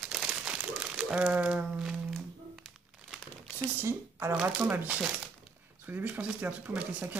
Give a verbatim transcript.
Euh, ceci. Alors attends ma bichette. Parce qu'au début je pensais que c'était un truc pour mettre les sacs